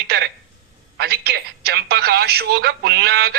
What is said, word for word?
ಅದಕ್ಕೆ ಚಂಪಕಾಶೋಗ ಪುನ್ನಾಗ